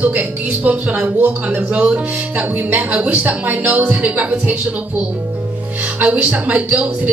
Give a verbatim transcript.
Still get goosebumps when I walk on the road that we met. I wish that my nose had a gravitational pull. I wish that my don'ts didn't